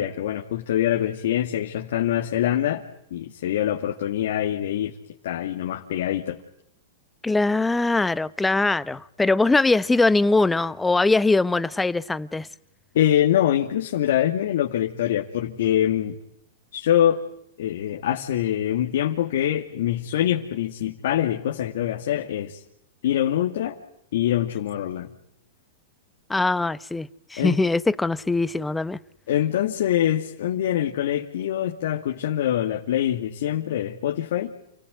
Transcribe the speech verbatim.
Que bueno, justo dio la coincidencia que yo estaba en Nueva Zelanda y se dio la oportunidad ahí de ir, que está ahí nomás pegadito. Claro, claro. Pero vos no habías ido a ninguno o habías ido en Buenos Aires antes. Eh, no, incluso, mira, es medio loca la historia, porque mm, yo eh, hace un tiempo que mis sueños principales de cosas que tengo que hacer es ir a un ultra y ir a un Tomorrowland. Ah, sí. En- Ese es conocidísimo también. entonces, un día en el colectivo estaba escuchando la playlist de siempre de Spotify